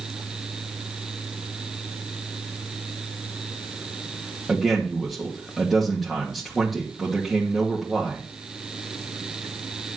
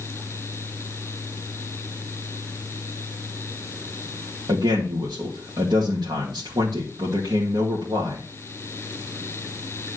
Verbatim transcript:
Again he whistled, a dozen times, twenty, but there came no reply.